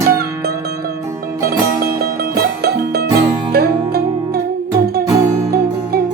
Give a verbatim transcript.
(no speech)